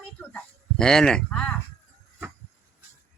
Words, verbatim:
હે ને